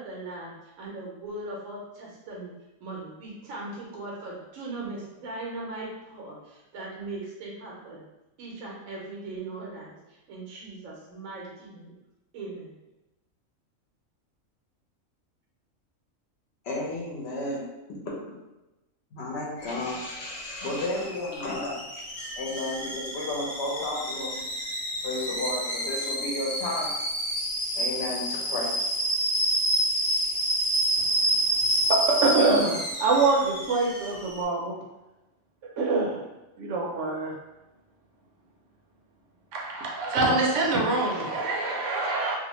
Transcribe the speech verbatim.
the Lamb and the whole of our testimony. We thank you, God, for dunamis, dynamite power that makes things happen each and every day in our lives. In Jesus' mighty name, amen. Amen. My God. Well, there being done, amen, because we're going to close out the room. Praise the Lord. So this will be your time, amen, to pray. I wanted to pray Sister Mama, if you don't mind. Tell them it's in the room.